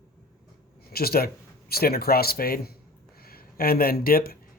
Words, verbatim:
just a standard crossfade, and then dip